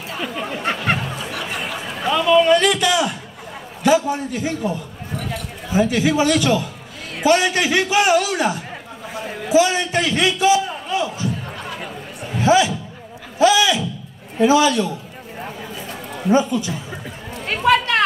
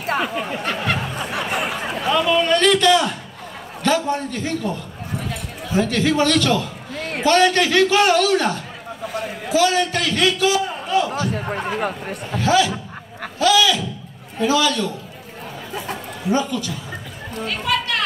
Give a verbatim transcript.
Vamos, Lelita. Da cuarenta y cinco. cuarenta y cinco, lo he dicho. cuarenta y cinco a la una. cuarenta y cinco a la dos. ¡Eh! ¡Eh! Que no hallo. No escucho.